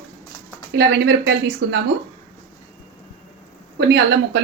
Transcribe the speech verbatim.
ఇలా వెండి మిరపకాయలు తీసుకుందాము, కొన్ని అల్లం ముక్కలు,